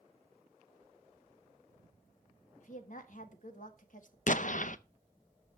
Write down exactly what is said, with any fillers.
If he had not had the good luck to catch the